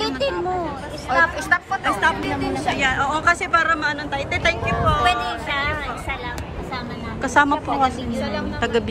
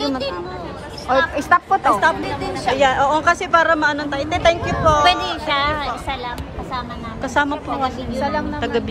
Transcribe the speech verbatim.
Stop po to. Stop na muna. Ayan, oo, kasi para maano tayo. Thank you po. Pwede siya, isa lang kasama namin. Kasama po kasi taga